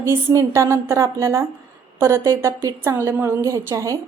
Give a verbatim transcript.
वीस मिनिटानंतर आपल्याला परत एकदा पीठ चांगले मळून घ्यायचे आहे.